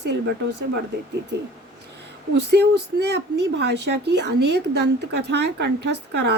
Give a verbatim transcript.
सिलबटों से भर देती थी। उसे उसने अपनी भाषा की अनेक दंत कथाएं कंठस्थ करा